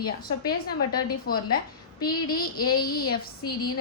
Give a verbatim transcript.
so page number thirty ஃபோரில் பிடி ஏஇஎஃப்சிடின்னு